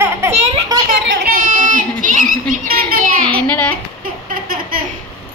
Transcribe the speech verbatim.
என்னடா